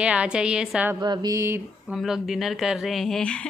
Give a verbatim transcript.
आ जाइए सब, अभी हम लोग डिनर कर रहे हैं।